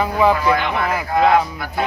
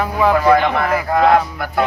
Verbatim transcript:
ตั้งว่าเป็นมาคลำ